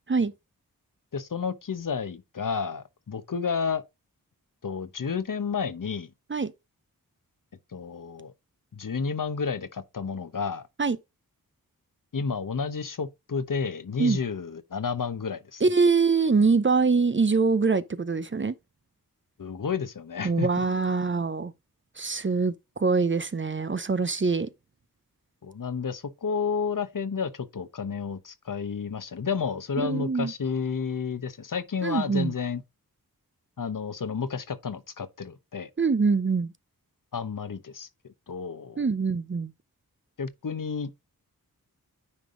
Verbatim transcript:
はい。で、その機材が、僕が、と、じゅうねんまえに、はい。えっと、じゅうにまんぐらいで買ったものが、はい。今同じショップでうん。にじゅうななまんぐらいです。えー、にばい以上ぐらいってことですよね。すごいですよね。わーお。すっごいですね。恐ろしい。そうなんで、そこら辺ではちょっとお金を使いましたね。でも、それはうん。昔ですね。最近うん、はうん。全然、あの、その昔買ったのを使ってるんで、うん、うん、うん。あんまりですけど、うん、うん、うん。逆に